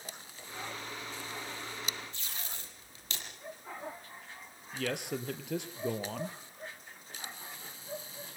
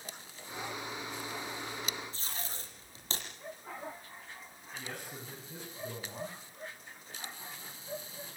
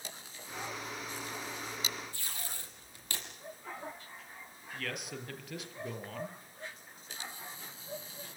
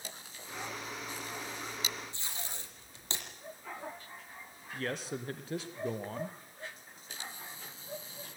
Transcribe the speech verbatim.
Yes, so the hypnotist, go on.